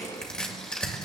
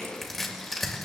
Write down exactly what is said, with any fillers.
(no speech)